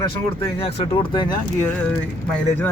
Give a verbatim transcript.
കൊടുത്തു കഴിഞ്ഞാൽ എക്സ്ട്രാ കൊടുത്തു കഴിഞ്ഞാൽ മൈലേജ്